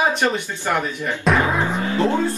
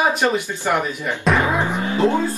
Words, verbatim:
Çalıştık sadece. Doğruyu